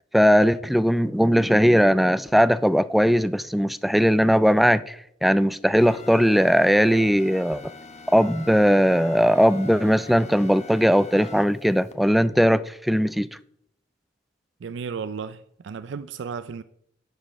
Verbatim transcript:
فقالت له جم- جملة شهيرة: أنا أساعدك أبقى كويس، بس مستحيل إن أنا أبقى معاك. يعني مستحيل أختار لعيالي آه، أب آه، أب مثلا كان بلطجي أو تاريخه عامل كده. ولا أنت إيه رأيك في فيلم تيتو؟ جميل والله، انا بحب بصراحة فيلم.